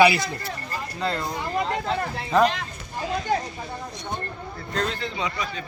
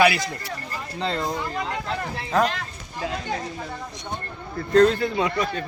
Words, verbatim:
चाळीस नाही हो, हा तेवीसच म्हणतो.